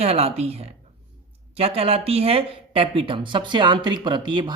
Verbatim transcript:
कहलाती है? क्या कहलाती है? टैपिटम, सबसे आंतरिक परत। ये